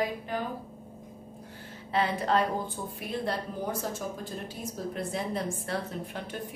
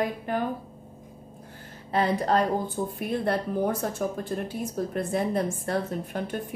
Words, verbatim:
right now. And I also feel that more such opportunities will present themselves in front of you.